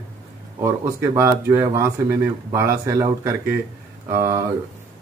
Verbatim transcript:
और उसके बाद जो है वहाँ से मैंने बाड़ा सेल आउट करके